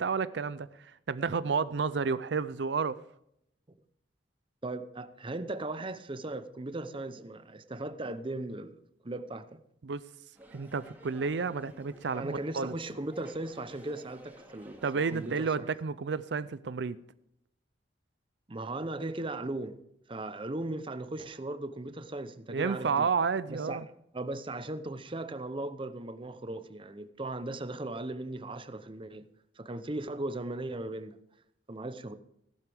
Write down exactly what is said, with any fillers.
لا ولا الكلام ده. احنا بناخد مواد نظري وحفظ وقرف. طيب أ- انت كواحد في ساينس في كمبيوتر ساينس ما استفدت قد ايه من الكليه بتاعتك؟ بص انت في الكليه ما تعتمدش على انا كود كان نفسي اخش خالص. كمبيوتر ساينس فعشان كده سالتك في ال... طب في ايه ده، انت ايه الكمبيوتر اللي وداك ساينس. من كمبيوتر ساينس للتمريض؟ ما هو انا كده كده علوم، فعلوم ينفع نخش برضه كمبيوتر ساينس، انت كده عارف ينفع دي. اه عادي بس ع- اه. اه بس عشان تخشها كان الله اكبر من مجموع خرافي، يعني بتوع هندسه دخلوا اقل مني في عشرة في المية، فكان في فجوه زمنيه ما بيننا، فما عرفتش أخش.